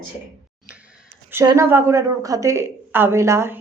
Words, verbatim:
છે. શહેરના વાઘોડિયા રોડ ખાતે આવેલા